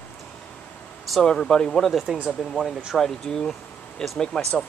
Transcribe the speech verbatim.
So everybody, one of the things I've been wanting to try to do is make myself